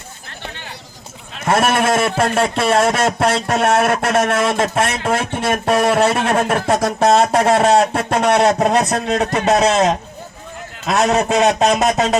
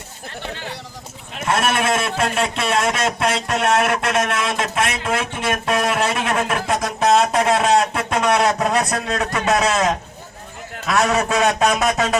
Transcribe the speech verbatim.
ಹಡಲಗೆರೆ ತಂಡಕ್ಕೆ ಯಾವುದೇ ಪಾಯಿಂಟ್ ಅಲ್ಲಿ ಆದರೂ ಕೂಡ ನಾವೊಂದು ಪಾಯಿಂಟ್ ಹೋಗ್ತೀನಿ ಅಂತ ಹೇಳಿ ರೈಡಿಗೆ ಬಂದಿರತಕ್ಕಂತ ಆಟಗಾರ ಅತ್ಯುತ್ತಮ ಪ್ರದರ್ಶನ ನೀಡುತ್ತಿದ್ದಾರೆ. ಆದರೂ ಕೂಡ ತಾಂಬಾ ತಂಡ